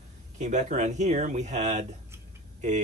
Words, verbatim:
Came back around here and we had